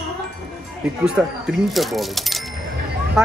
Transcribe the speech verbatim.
E custa trinta dólares.